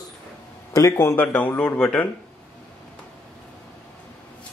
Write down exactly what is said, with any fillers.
click on the download button.